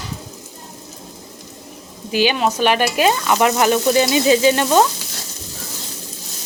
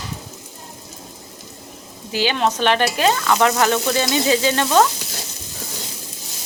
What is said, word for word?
দিয়ে মশলাটাকে আবার ভালো করে আমি ভেজে নেব।